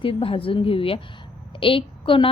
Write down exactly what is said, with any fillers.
व्यवस्थित भाजून घेऊया. एक कोणा